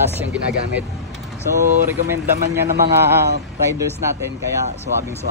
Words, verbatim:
yung ginagamit. So recommend naman niya ng mga uh, riders natin, kaya swabing swabing.